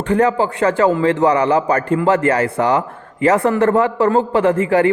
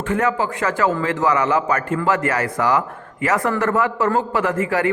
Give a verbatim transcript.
कुठल्या पक्षाच्या उमेदवाराला पाठिंबा द्यायचा या संदर्भात प्रमुख पदाधिकारी